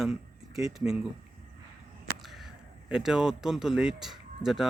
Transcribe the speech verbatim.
Kate mango. এটা অত্যন্ত late, যেটা